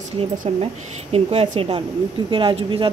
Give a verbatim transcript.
इसलिए बस अब मैं इनको ऐसे डालूँगी क्योंकि राजू भी ज़्यादा